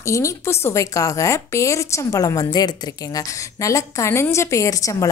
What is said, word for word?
இனிப்பு சுவைக்காக பேரிச்சம்பழம் வந்து எடுத்திருக்கேங்க. நல்லா கனிஞ்ச பேரிச்சம்பழம்